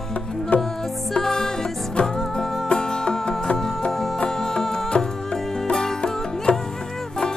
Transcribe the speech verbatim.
(no speech)